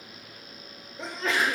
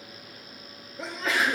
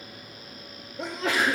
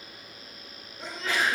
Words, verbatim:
(no speech)